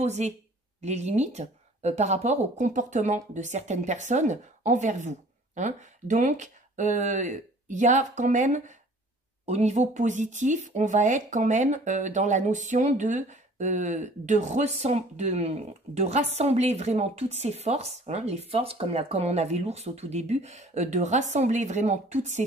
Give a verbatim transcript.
poser les limites euh, par rapport au comportement de certaines personnes envers vous. Hein. Donc, il euh, y a quand même, au niveau positif, on va être quand même euh, dans la notion de, euh, de, de, de rassembler vraiment toutes ces forces, hein, les forces, comme, la, comme on avait l'ours au tout début, euh, de rassembler vraiment toutes ces